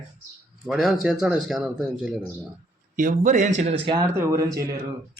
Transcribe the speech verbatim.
వాడు ఏమైనా చేర్చాడు స్కానర్తో ఏం చేయలేడు కదా. ఎవ్వరు ఏం చేయలేరు, స్కానర్తో ఎవరు ఏం చేయలేరు.